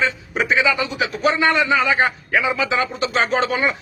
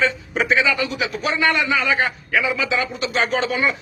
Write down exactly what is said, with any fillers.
प्रत्येकाचा आता गुत्या तू कोण नाला नाला का येणार मतदारापुरतं गोड बोलणार